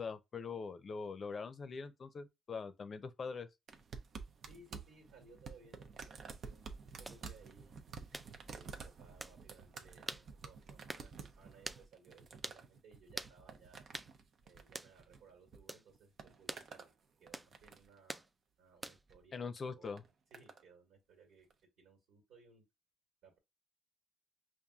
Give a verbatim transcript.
sea, pero lo lograron salir entonces, o sea, también tus padres. Sí, sí, sí, salió todo bien. Solo que ahí mi papá rápidamente con Ana y después salió directamente y yo ya estaba ya, eh, ya me agarré por algo seguro, entonces quedó más bien una, una, una historia. En un susto. Sí, quedó una historia que, que tiene un susto y un...